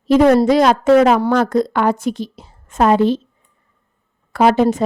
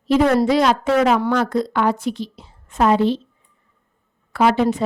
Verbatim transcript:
இது வந்து அத்தையோட அம்மாவுக்கு, ஆச்சிக்கு சாரி, காட்டன் சாரி.